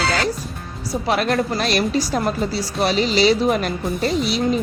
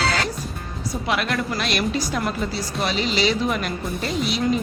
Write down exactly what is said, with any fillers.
Guys. So పరగడుపున empty స్టమక్లో తీసుకోవాలి, లేదు అని అనుకుంటే ఈవినింగ్